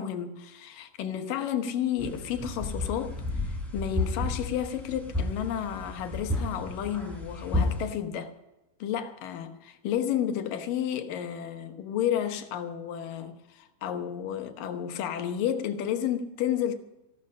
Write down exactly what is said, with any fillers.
مهم ان فعلا في في تخصصات ما ينفعش فيها فكرة ان انا هدرسها اونلاين وه- وهكتفي بده. لا، لازم بتبقى في آه، ورش او او او فعاليات انت لازم تنزل